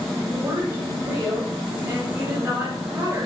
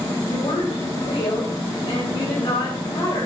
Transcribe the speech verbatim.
were, you know, and you did not hire.